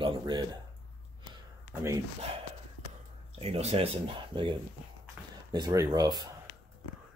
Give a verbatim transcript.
on the red. I mean, ain't no sense in making it. It's already rough.